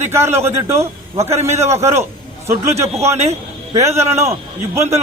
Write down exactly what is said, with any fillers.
అధికారులు ఒక దిట్టు ఒకరి మీద ఒకరు సుట్లు చెప్పుకొని పేదలను ఇబ్బందులు